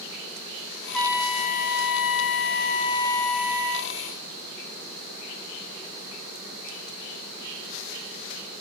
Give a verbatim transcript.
(no speech)